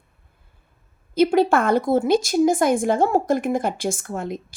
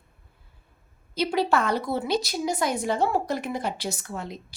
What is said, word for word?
ఇప్పుడు ఈ పాలకూరని చిన్న సైజులాగా ముక్కల కింద కట్ చేసుకోవాలి.